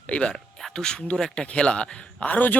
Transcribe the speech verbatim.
এইবার এত সুন্দর একটা খেলা, আরও